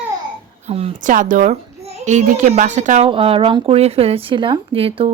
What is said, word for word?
চাদর। এইদিকে বাসাটাও রং করিয়ে ফেলেছিলাম যেহেতু